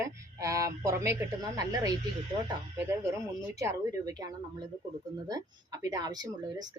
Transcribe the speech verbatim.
പുറമേ കിട്ടുന്ന നല്ല റേറ്റ് കിട്ടും കേട്ടോ. അപ്പോൾ ഇത് വെറും മുന്നൂറ്റി അറുപത് രൂപയ്ക്കാണ് നമ്മളിത് കൊടുക്കുന്നത്. അപ്പോൾ ഇത് ആവശ്യമുള്ളവർ